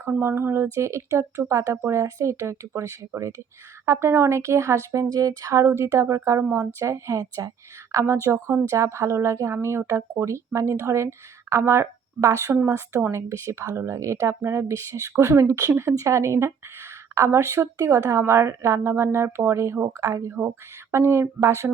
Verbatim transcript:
এখন মনে হলো যে একটু একটু পাতা পড়ে আছে, এটা একটু পরিষ্কার করে দিই। আপনারা অনেকেই হাসবেন যে ঝাড়ু দিতে আবার কারো মন চায়? হ্যাঁ চায়। আমার যখন যা ভালো লাগে আমি ওটা করি। মানে ধরেন আমার বাসন মাজতে অনেক বেশি ভালো লাগে। এটা আপনারা বিশ্বাস করবেন কিনা জানি না। আমার সত্যি কথা, আমার রান্নাবান্নার পরে হোক, আগে হোক, মানে বাসন